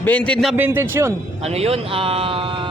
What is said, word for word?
Vintage na vintage yun. Ano yun? Ah...